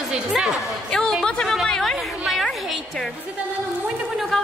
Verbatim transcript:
Não, eu boto meu maior, maior hater. Você tá dando muito com o